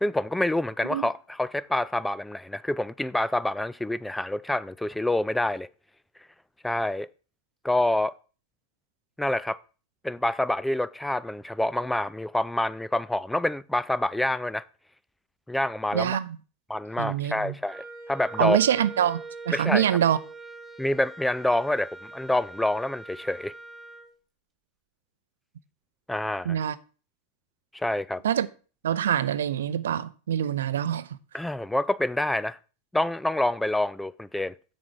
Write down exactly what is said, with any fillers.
ซึ่งผมก็ไม่รู้เหมือนกันว่าเขาเขาใช้ปลาซาบะแบบไหนนะคือผมกินปลาซาบะมาทั้งชีวิตเนี่ยหารสชาติเหมือนซูชิโร่ไม่ได้เลยใช่ก็นั่นแหละครับเป็นปลาซาบะที่รสชาติมันเฉพาะมากๆมีความมันมีความหอมต้องเป็นปลาซาบะย่างด้วยนะย่างออกมาแล้วมันย่างมันอืมากใช่ใช่ถ้าแบบดองอ๋อไม่ใช่อันดองใช่ไหมไม่คะใช่ครับมีอันดองมีแบบมีอันดองด้วยแต่ผมอันดองผมลองแล้วมันเฉยๆอ่ได้าใช่ครับ น่าจะเราถ่านอะไรอย่างนี้หรือเปล่าไม่รู้นะเดาอ่าผมว่าก็เป็นได้นะต้องต้องลองไปลองดูคุณเจน